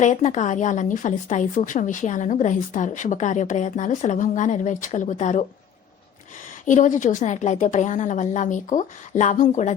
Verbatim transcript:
ప్రయత్న కార్యాలన్నీ ఫలిస్తాయి. సూక్ష్మ విషయాలను గ్రహిస్తారు. శుభకార్య ప్రయత్నాలు సులభంగా నెరవేర్చగలుగుతారు. ఈరోజు చూసినట్లయితే ప్రయాణాల వల్ల మీకు లాభం కూడా